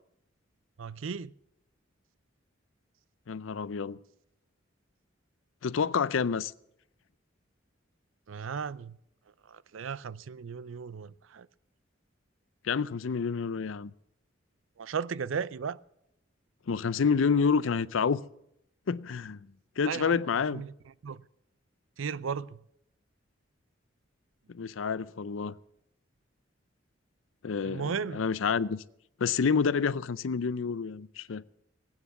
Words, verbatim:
اكيد. يا نهار ابيض. تتوقع كام مثلا؟ يعني هتلاقيها خمسين مليون يورو ولا حاجه. يا عم خمسين مليون يورو إيه يا عم؟ وشرط جزائي بقى. ما هو خمسين مليون يورو كانوا هيدفعوه. لا كانتش يا فرقت عم، خمسين معاهم. مليون يورو كتير برضه. مش عارف والله. آه، المهم، انا مش عارف بس بس ليه مدرب ياخد خمسين مليون يورو يعني مش فاهم.